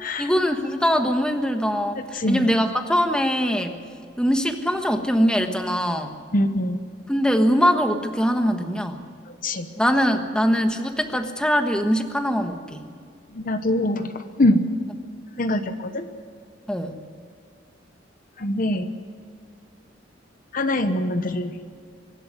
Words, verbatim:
이거는 둘 다 너무 힘들다. 왜냐면 그치. 내가 아까 처음에 음식 평생 어떻게 먹냐 이랬잖아. 응, 응. 근데 음악을 어떻게 하나만 듣냐? 그치. 나는, 나는 죽을 때까지 차라리 음식 하나만 먹게. 나도, 응. 그 생각이었거든? 어. 근데, 하나의 음악만 들을래.